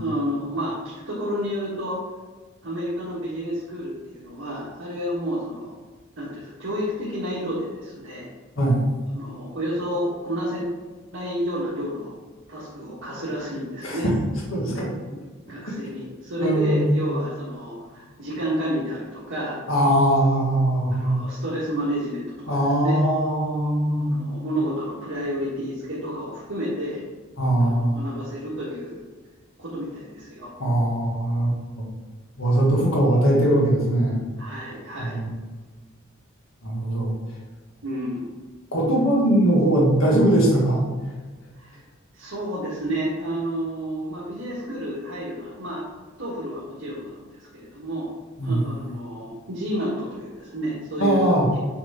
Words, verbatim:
その、まあ、聞くところによると、アメリカのビジネススクールっていうのは、それをもうその、なんていうんですか、教育的な意図でですね、はい。その、およそこなせないような量のタスクを課すらしいんですね、そうですか。学生に。それで、ええ、要はその、時間管理であるとか、ああの、ストレスマネジメントとあ、かですね、ああの、物事のプライオリティ付けとかを含めて、あ、あの、学ばせるということみたいですよ。あ、ああ、わざと負荷を与えてるわけですね。はい、はい。うん、なるほど。うん。言葉の方は大丈夫でしたか？そうですね。あの、まあ、ビジネススクール入るのは、まあ、トーフルはもちろんなんですけれども、あうん。の、ジーマットというですね、そういうけああ、